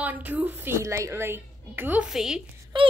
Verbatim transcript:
On Goofy lately. Goofy? Who